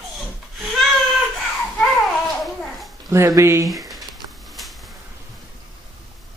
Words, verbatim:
Libby.